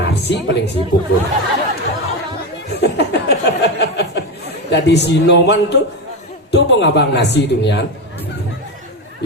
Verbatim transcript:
Arsi paling sibuk tuh. Jadi si Noman tuh tuh pengabang nasi dunia.